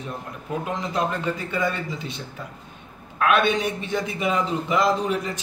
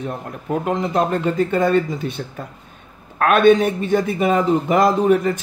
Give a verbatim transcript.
જવા માટે પ્રોટોનને તો આપણે ગતિ કરાવી જ નથી શકતા. આ બેને એકબીજાથી ઘણા દૂર ઘણા દૂર એટલે